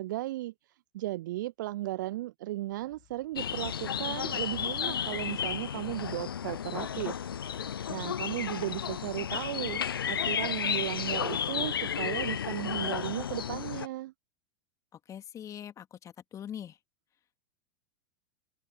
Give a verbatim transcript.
Hargai. Jadi pelanggaran ringan sering diperlakukan lebih lunak kalau misalnya kamu juga kooperatif. Nah, kamu juga bisa cari tahu aturan yang dilanggar itu supaya bisa menghindarinya ke depannya. Oke sip, aku catat dulu nih.